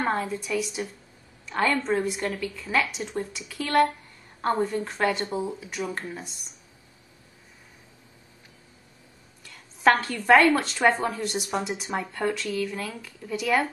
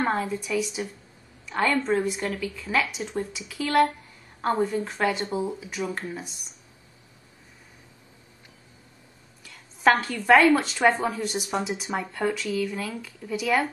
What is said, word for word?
mind, the taste of Irn-Bru is going to be connected with tequila and with incredible drunkenness. Thank you very much to everyone who's responded to my poetry evening video.